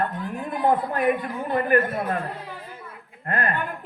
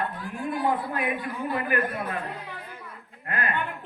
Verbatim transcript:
மூணு மாசமா ஏசி மூணு வண்டியில எடுத்துன்னு வந்தாங்க.